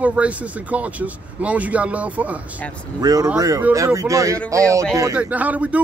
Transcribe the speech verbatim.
races and cultures, as long as you got love for us. Absolutely. Real to real, real, every day, all day. Now, how do we do